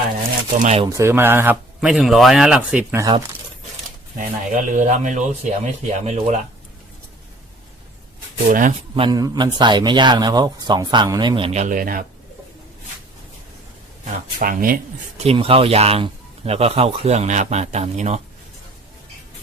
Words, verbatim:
นะครับตัวใหม่ผมซื้อมาแล้วนะครับไม่ถึงร้อยนะหลักสิบนะครับไหนๆก็ลือแล้วไม่รู้เสียไม่เสียไม่รู้ละดูนะมันมันใส่ไม่ยากนะเพราะสองฝั่งมันไม่เหมือนกันเลยนะครับอ่ะฝั่งนี้ทิ่มเข้ายางแล้วก็เข้าเครื่องนะครับมาตามนี้เนาะ